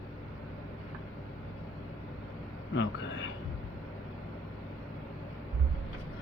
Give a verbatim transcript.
Okay.